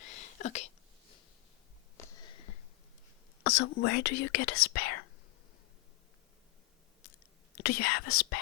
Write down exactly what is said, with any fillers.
Okay. So where do you get a spare? Do you have a spare?